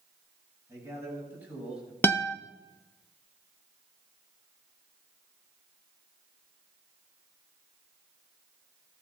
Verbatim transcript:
I gather up the tools.